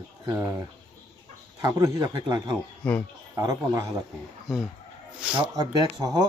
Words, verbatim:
थांब्रो हिसाब खालाम थाङो आरो पन्द्र' हाजार थाङो दा बेग सह